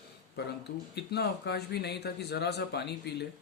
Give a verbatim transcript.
परंतु इतना अवकाश भी नहीं था कि ज़रा सा पानी पी ले